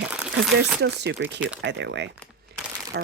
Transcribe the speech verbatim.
because they're still super cute either way.